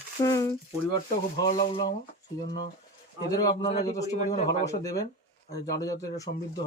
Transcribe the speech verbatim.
পরিবারটাও খুব ভালো লাগলো আমার, সেই জন্য এদেরও আপনারা যথেষ্ট পরিমাণে ভালোবাসা দেবেন যাতে যাতে সমৃদ্ধ